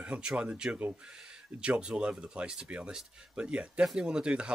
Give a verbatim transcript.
I'm trying to juggle jobs all over the place, to be honest. But yeah, definitely want to do the